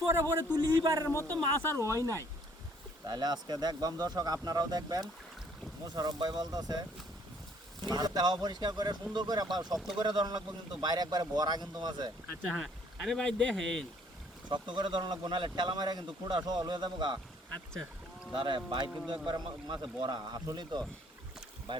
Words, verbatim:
পরে পরে তুলি এবারের মতো মাছ আর হয় নাই। তাহলে আজকে দেখবাম দর্শক, আপনারাও দেখবেন। মোশাররফ ভাই বলতেছে মাছটা হাওয়া পরিষ্কার করে সুন্দর করে শক্ত করে ধরন লাগবে, কিন্তু বাইরে একবারে ভরা কিন্তু মাছে। আচ্ছা হ্যাঁ, আরে ভাই দেখেন শক্ত করে ধরন লাগবে, নাহলে ঠেলা মারে কিন্তু কুড়া সহ লয়ে যাবো গা। আচ্ছা দাঁড়ায় ভাই কিন্তু একবারে মাছে ভরা আসলেই তো ভাই